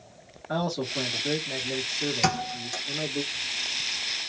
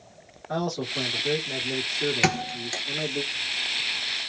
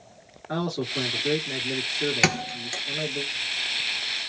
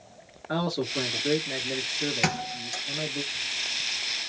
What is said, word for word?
I also find The Great Magnetic Survey to be one of the